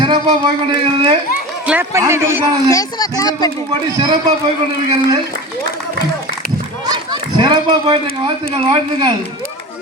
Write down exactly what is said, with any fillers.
சிறப்பா போய் கொண்டிருக்கிறது. சிறப்பா போய் கொண்டிருக்கிறது. சிறப்பா போயிட்டு வாழ்த்துக்கள் வாழ்த்துக்கள்.